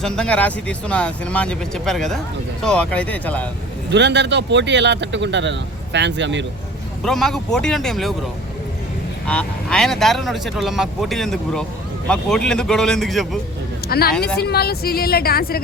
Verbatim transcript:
సొంతంగా రాసి తీస్తున్న సినిమా అని చెప్పేసి చెప్పారు కదా, సో అక్కడైతే చాలా దురంధర్తో పోటీ ఎలా తట్టుకుంటారు ఫ్యాన్స్గా మీరు? బ్రో మాకు పోటీలు అంటే ఏం లేవు బ్రో, ఆయన దారిలో నడిచేటోళ్ళం, మాకు పోటీలు ఎందుకు బ్రో, మాకు పోటీలు ఎందుకు, గొడవలు ఎందుకు చెప్పు అన్న. అన్ని సినిమాల్లో సీరియల్లో డాన్స్